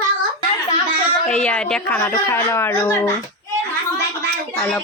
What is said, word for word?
এয়া এতিয়া খানাটো খাই লওঁ আৰু অলপ